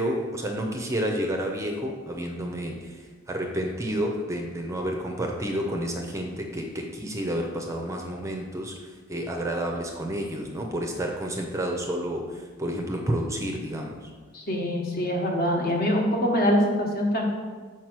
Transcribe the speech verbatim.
O sea, no quisiera llegar a viejo habiéndome arrepentido de, de no haber compartido con esa gente que, que quise y de haber pasado más momentos eh, agradables con ellos, ¿no? Por estar concentrado solo, por ejemplo, en producir, digamos. Sí, sí, es verdad. Y a mí un poco me da la sensación también